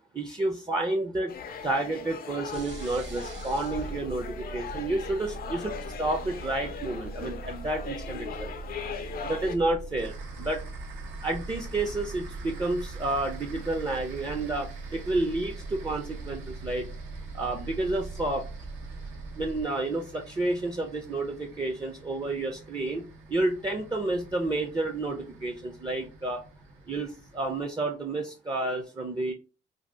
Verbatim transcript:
If you find that targeted person is not responding to your notification, you should you should stop it right moment. I mean, at that instant itself. That is not fair. But at these cases, it becomes uh, digital nagging, and uh, it will lead to consequences like uh, because of uh, when uh, you know fluctuations of these notifications over your screen, you'll tend to miss the major notifications like uh, you'll uh, miss out the missed calls from the